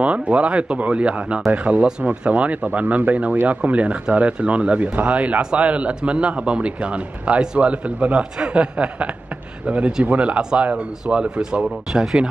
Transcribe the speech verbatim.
وراح يطبعوا لي اياها هنا. يخلصهم بثواني، طبعا ما مبينه وياكم لان اختاريت اللون الابيض. فهاي العصاير اللي اتمناها بامريكاني. هاي سوالف البنات لما يجيبون العصاير والسوالف ويصورون. شايفين